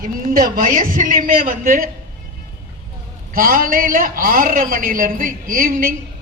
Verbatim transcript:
இந்த வயசுலயுமே வந்து காலையில ஆறரை மணில இருந்து ஈவினிங்